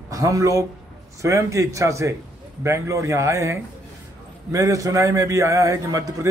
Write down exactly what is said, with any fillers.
हम लोग स्वयं की इच्छा से बेंगलोर यहाँ आए हैं। मेरे सुनाई में भी आया है कि मध्य प्रदेश